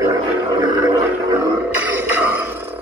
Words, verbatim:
(no speech)